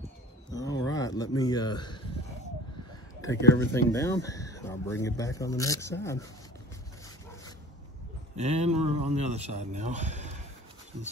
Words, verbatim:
All right, let me uh, take everything down and I'll bring it back on the next side. And we're on the other side now.